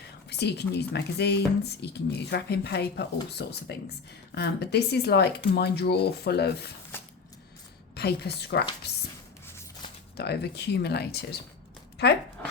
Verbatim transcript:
Obviously you can use magazines, you can use wrapping paper, all sorts of things. Um, but this is like my drawer full of paper scraps that I've accumulated. Okay.